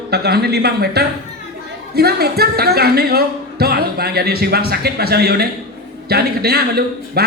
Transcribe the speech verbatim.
Tagahnya lima meter. lima meter. Tagahnya oh, tuh aduh bang jadi si bang sakit pasang yone. Jadi kedengar malu.